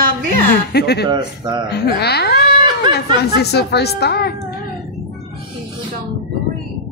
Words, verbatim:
Sabi ah. Superstar. Ah, si superstar.